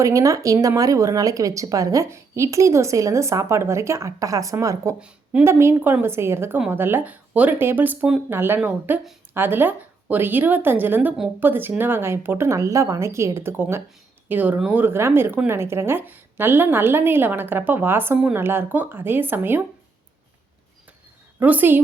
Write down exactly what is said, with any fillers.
போகிறீங்கன்னா இந்த மாதிரி ஒரு நாளைக்கு வச்சு பாருங்கள். இட்லி தோசையிலேருந்து சாப்பாடு வரைக்கும் அட்டகாசமாக இருக்கும். இந்த மீன் குழம்பு செய்கிறதுக்கு முதல்ல ஒரு டேபிள் ஸ்பூன் நல்லெண்ணெய் விட்டு அதில் ஒரு இருபத்தஞ்சிலேருந்து முப்பது சின்ன வெங்காயம் போட்டு நல்லா வணக்கி எடுத்துக்கோங்க. இது ஒரு நூறு கிராம் இருக்குன்னு நினைக்கிறேங்க. நல்லா நல்லெண்ணெயில் வணக்கிறப்ப வாசமும் நல்லாயிருக்கும், அதே சமயம் ருசியும்